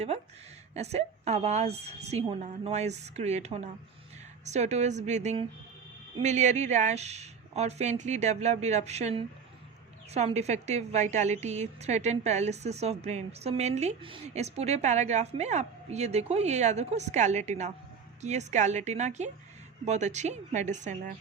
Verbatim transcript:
ऐसे आवाज़ सी होना, नॉइज़ क्रिएट होना। स्टर्टोरस ब्रीदिंग, मिलियरी रैश और faintly developed eruption from defective vitality, threaten paralysis of brain. So mainly इस पूरे पैराग्राफ में आप ये देखो, ये याद रखो स्केलेटिना, कि ये स्केलेटिना की बहुत अच्छी मेडिसिन है।